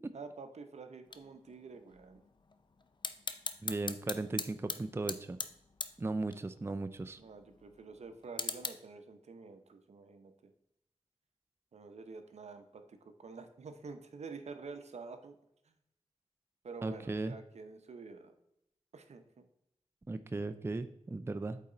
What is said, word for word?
Ah, papi, Frágil es como un tigre, weón. Bien, cuarenta y cinco punto ocho. No muchos, no muchos. No, yo prefiero ser frágil a no tener sentimientos, imagínate. No sería nada empático con la gente, sería realzado. Pero Ok, bueno, cada quien en su vida. ok, ok, es verdad.